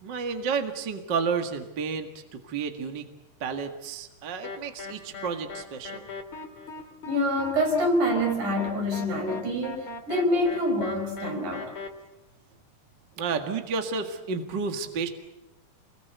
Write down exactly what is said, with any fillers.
I enjoy mixing colors and paint to create unique palettes. Uh, it makes each project special. Yeah, custom palettes add originality. They make your work stand out. Uh, do it yourself improves patience.